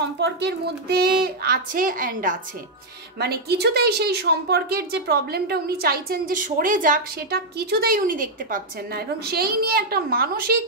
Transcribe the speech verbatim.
সম্পর্কের মধ্যে আছে অ্যান্ড আছে, মানে কিছুতেই সেই সম্পর্কের যে প্রবলেমটা উনি চাইছেন যে সরে যাক সেটা কিছুতেই উনি দেখতে পাচ্ছেন না, এবং সেই নিয়ে একটা মানসিক